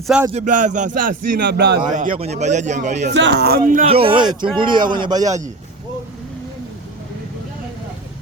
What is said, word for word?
Sasa brother, sasa sina brother. Ingia kwenye bajaji angalia. Sasa hamna. Njoo wewe chungulia kwenye bajaji.